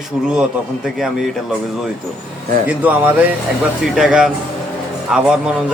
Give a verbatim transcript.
শুরু তখন থেকে আমি এটার লগে জড়িত, কিন্তু আমারে একবার চিটাগাং আবার মনে